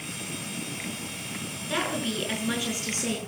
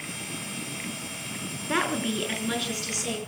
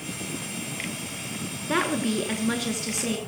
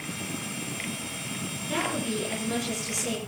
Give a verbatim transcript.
That would be as much as to say